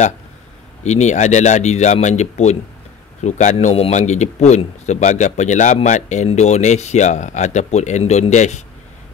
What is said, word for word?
Ini adalah di zaman Jepun. Sukarno memanggil Jepun sebagai penyelamat Indonesia ataupun Indonesia.